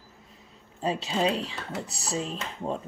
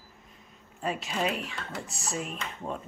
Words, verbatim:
Okay, let's see what